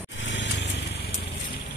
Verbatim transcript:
(no speech)